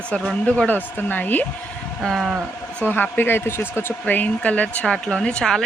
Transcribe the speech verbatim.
So రెండు కూడా వస్తున్నాయి. సో హ్యాపీగా అయితే చూసుకోవచ్చు. ప్లెయిన్ కలర్ చార్ట్లోని చాలా